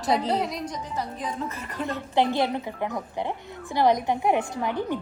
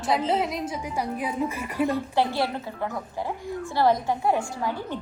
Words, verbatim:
ಗಂಡು ಹೆಣ್ಣಿನ ಜೊತೆ ತಂಗಿಯರ್ನು ಕರ್ಕೊಂಡು ತಂಗಿಯರ್ನು ಕರ್ಕೊಂಡು ಹೋಗ್ತಾರೆ. ಸೊ ನಾವು ಅಲ್ಲಿ ತನಕ ರೆಸ್ಟ್ ಮಾಡಿ